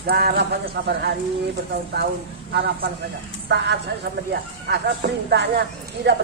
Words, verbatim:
Harapannya sabar hari bertahun-tahun, harapan saja taat saya sama dia, agar perintahnya tidak